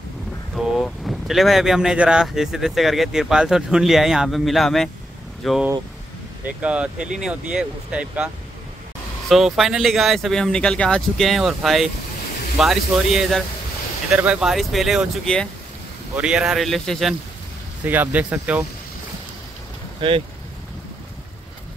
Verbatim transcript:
तो चलिए भाई, अभी हमने ज़रा जैसे तैसे करके तिरपाल तो ढूंढ लिया है। यहाँ पे मिला हमें जो एक थैली नहीं होती है उस टाइप का। सो फाइनली गाइस अभी हम निकल के आ चुके हैं और भाई बारिश हो रही है इधर इधर भाई बारिश पहले हो चुकी है। और ये रहा रेलवे स्टेशन, जैसे कि आप देख सकते हो। हे